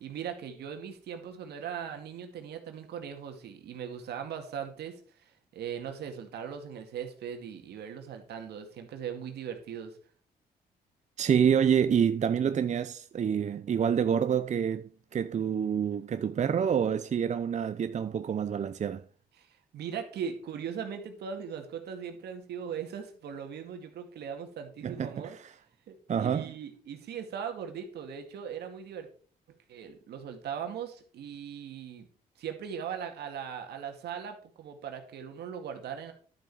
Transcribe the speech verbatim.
Y mira que yo en mis tiempos cuando era niño tenía también conejos y, y me gustaban bastantes, eh, no sé, soltarlos en el césped y, y verlos saltando, siempre se ven muy divertidos. Sí, oye, ¿y también lo tenías eh, igual de gordo que, que tu, que tu perro o si era una dieta un poco más balanceada? Mira que curiosamente todas mis mascotas siempre han sido esas, por lo mismo yo creo que le damos tantísimo amor. Ajá. Y, y sí, estaba gordito, de hecho era muy divertido porque lo soltábamos y siempre llegaba a la, a la, a la sala como para que uno lo guardara